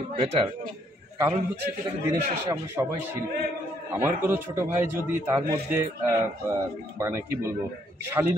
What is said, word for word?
Better. কারণ হচ্ছে কি, তাকে দিনের শেষে আমরা সবাই শিল্পী। আমার কোনো ছোট ভাই যদি তার মধ্যে মানে কি বলবো শালীন